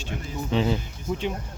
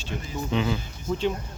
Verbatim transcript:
Тут. Угу. Потім